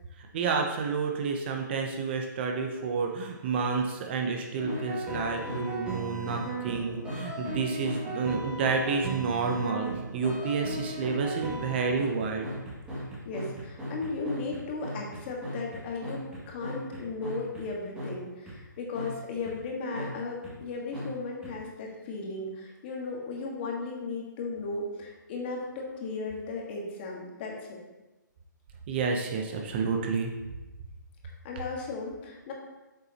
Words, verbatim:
Yeah, absolutely. Sometimes you study for months and it still feels like you know nothing. This is um, that is normal. U P S C syllabus is very wide. Yes, and you need to accept that uh, you can't know everything because every ma- uh, every human has that feeling. You know, you only need to know enough to clear the exam. That's it. Yes, yes, absolutely. And also,